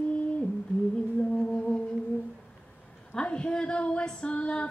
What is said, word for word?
below. I hear the whistle of